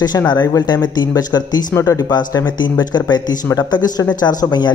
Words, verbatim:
Station arrival time है तीन बजकर तीस मिनट और डिपार्चर टाइम है तीन बजकर पैंतीस मिनट। अब तक इस ट्रेन ने चार सौ बयालीस